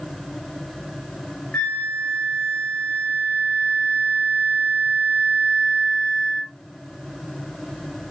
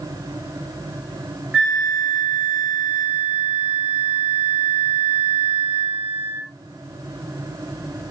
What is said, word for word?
(no speech)